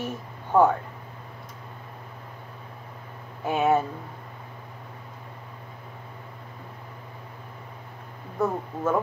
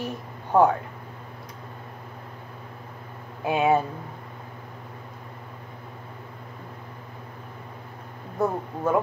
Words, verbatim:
hard. And the little